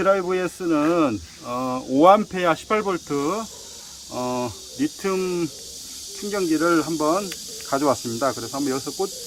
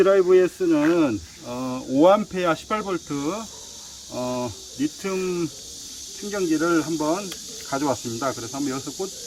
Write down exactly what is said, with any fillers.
드라이브에 쓰는 어, 오 암페어 십팔 볼트 어, 리튬 충전기를 한번 가져왔습니다. 그래서 한번 여기서 꽂